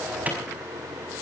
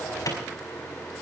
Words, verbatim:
(no speech)